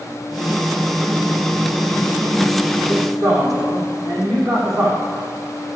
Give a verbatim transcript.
It's gone, and you got the box.